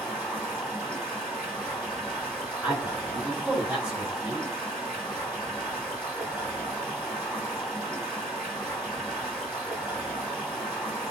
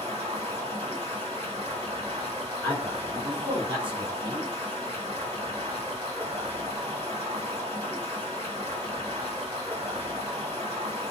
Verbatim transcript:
I've got one. Oh, that's good.